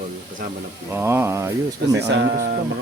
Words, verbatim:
kasama na po. Ah, ayos. Kasi sa